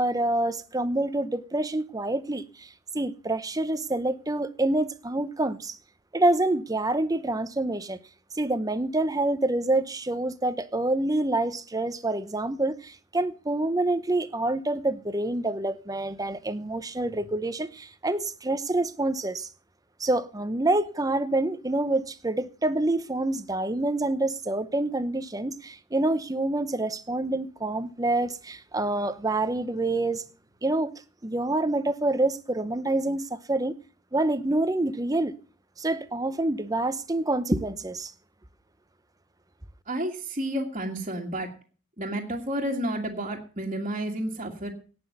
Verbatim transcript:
or uh, crumble to depression quietly. See, pressure is selective in its outcomes. It doesn't guarantee transformation. See, the mental health research shows that early life stress, for example, can permanently alter the brain development and emotional regulation and stress responses. So, unlike carbon, you know, which predictably forms diamonds under certain conditions, you know, humans respond in complex, uh, varied ways. You know, your metaphor risks romanticizing suffering while ignoring real, so it often devastating consequences. I see your concern, but the metaphor is not about minimizing suffer-